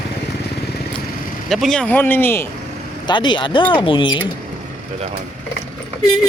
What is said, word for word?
Dia punya horn ini. Tadi ada bunyi. Ada horn.